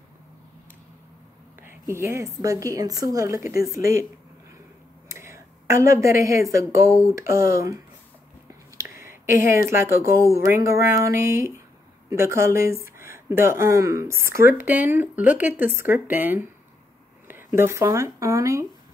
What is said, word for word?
Yes, but getting to her, look at this lip. I love that it has a gold, um, it has like a gold ring around it. The colors, the um scripting. Look at the scripting. The font on it.